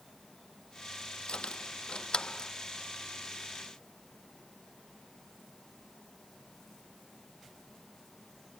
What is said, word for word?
(no speech)